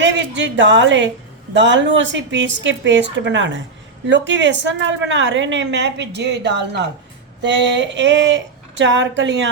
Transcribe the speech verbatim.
ਇਹਦੇ ਵਿੱਚ ਜੀ ਦਾਲ ਹੈ, ਦਾਲ ਨੂੰ ਅਸੀਂ ਪੀਸ ਕੇ ਪੇਸਟ ਬਣਾਉਣਾ ਹੈ। ਲੋਕੀ ਵੇਸਣ ਨਾਲ ਬਣਾ ਰਹੇ ਨੇ, ਮੈਂ ਭਿੱਜੀ ਹੋਈ ਦਾਲ ਨਾਲ। ਤੇ ਇਹ ਚਾਰ ਕਲੀਆਂ